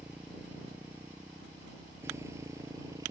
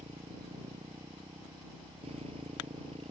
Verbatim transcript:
(no speech)